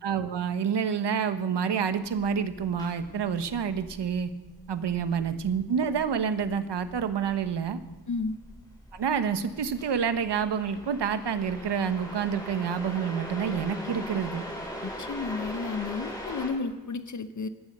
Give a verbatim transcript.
ஆமா. இல்ல, இல்ல ஒரு மாரி அரிச்ச மாரி இருக்குமா, எத்தன வருஷம் ஆயிடுச்சு அப்படிங்கிற மாரி. நான் சின்னதா விளையாண்டது தான். தாத்தா ரொம்ப நாள் இல்ல. ம். ஆனா, அத சுத்தி சுத்தி விளையாண்ட ஞாபகங்களுக்கும், தாத்தா அங்க இருக்கிற அங்க உட்காந்துருக்க ஞாபகங்கள் மட்டும் தான் எனக்கு இருக்கிறது. நிச்சயமாங்க. இல்ல அந்த ஊர்கள் வந்து உங்களுக்கு பிடிச்சிருக்கு.